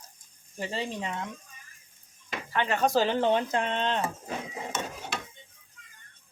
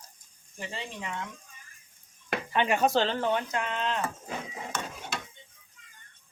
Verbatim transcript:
เดี๋ยวจะได้มีน้ำทานกับข้าวสวยร้อนๆจ้า